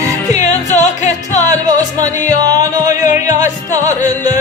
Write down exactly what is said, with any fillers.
Pienso che tal vez mañana yo ya estaré